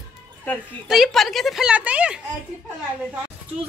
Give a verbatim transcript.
तो ये पर कैसे फैलाते हैं? ऐसे फैला लेता हूं।